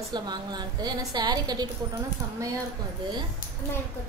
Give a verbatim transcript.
ட்ரெஸ்ல வாங்கலாம்னு. ஏன்னா saree கட்டிட்டு போட்டோம்னா செம்மையா இருக்கும். அது